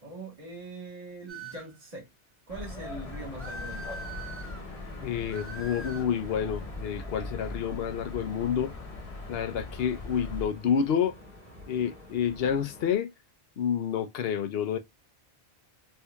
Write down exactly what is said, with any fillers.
o el Yangtze? ¿Cuál es el río más largo del mundo? Eh, bu- uy, bueno, eh, ¿cuál será el río más largo del mundo? La verdad que, uy, lo dudo. Eh, eh, Yangtze, no creo, yo lo...